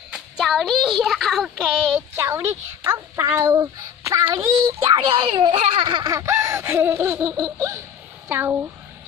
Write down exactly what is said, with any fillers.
cháu đi, ok, cháu đi, ốc vào, vào đi, cháu đi. Cháu